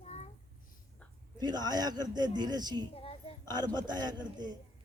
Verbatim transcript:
फिर आया करते धीरे सी और बताया करते